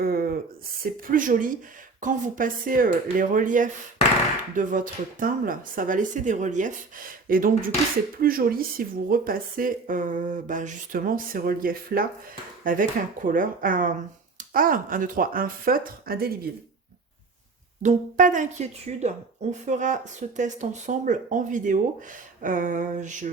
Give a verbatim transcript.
euh, c'est plus joli. Quand vous passez euh, les reliefs de votre timbre, ça va laisser des reliefs. Et donc, du coup, c'est plus joli si vous repassez euh, bah, justement ces reliefs-là avec un color, un, ah, un, deux, trois, un feutre indélébile. Donc, pas d'inquiétude, on fera ce test ensemble en vidéo. Euh, je